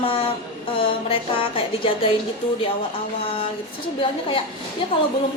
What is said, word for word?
sama uh, mereka kayak dijagain gitu di awal-awal gitu. Terus bilangnya kayak ya kalau belum